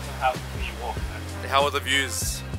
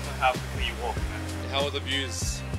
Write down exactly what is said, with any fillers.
So how quickly are you walking it? How are the views?